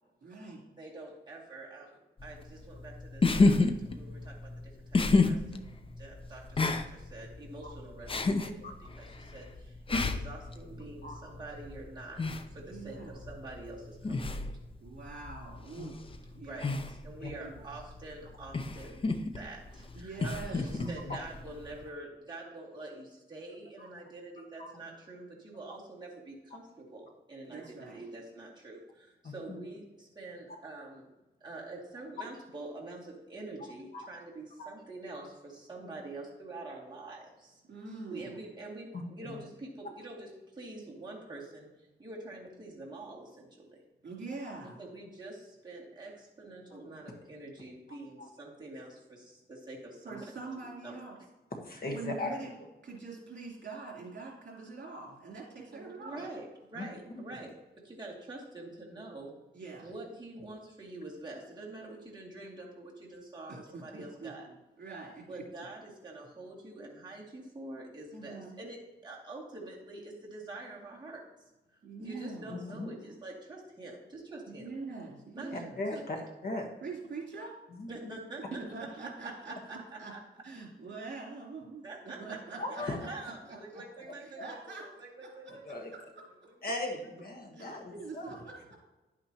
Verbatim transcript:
Right. They don't ever. Um, I just went back to the we were talking about the different types of Doctor said emotional resolution. She said it's exhausting being somebody you're not for the sake of somebody else's comfort. Wow. Right. And we are often, often that. Yes. Um, she said God will never, God won't let you stay in an identity that's not true, but you will also never be comfortable in an that's identity right. that's not true. So we spend um, uh, insurmountable amounts of energy trying to be something else for somebody else throughout our lives. Mm. We and we and we you don't just people you don't just please one person. You are trying to please them all, essentially. Yeah. And so we just spend exponential amount of energy being something else for the sake of somebody, for somebody else. Exactly. When it could just please God, and God covers it all, and that takes care of it all. Right, right, right. But you got to trust Him to know yeah. what He wants for you is best. It doesn't matter what you done dreamed up or what you done saw or what somebody else got. Right. What God is going to hold you and hide you for is best, mm-hmm. and it uh, ultimately is the desire of our hearts. Yes. You just don't know it. Just like trust Him. Just trust Him. Yes. Not yeah, yeah, that's it. Preach, preacher. Well. Amen. That is so.